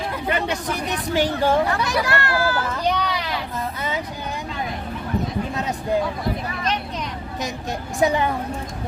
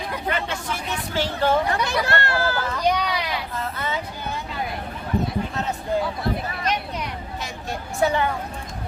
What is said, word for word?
From the city's mango. Okay na. Yes. Uh, Ash and Guimaras din. Opo, Ken Ken. Ken Ken. Isa lang.